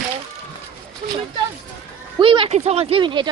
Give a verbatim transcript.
We reckon someone's living here.